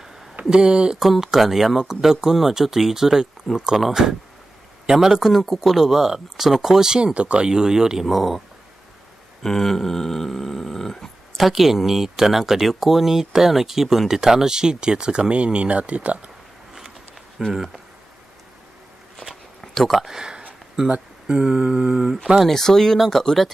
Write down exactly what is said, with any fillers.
で、今回の山田くんのはちょっと言いづらいのかな。山田くんの心は、その甲子園とかいうよりも、うーん、他県に行ったなんか旅行に行ったような気分で楽しいってやつがメインになってた。うん。とか、ま、うーん、まあね、そういうなんか裏